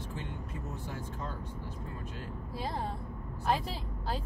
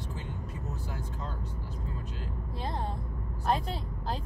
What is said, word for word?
Between people-sized cars. That's pretty much it. Yeah. So I think... I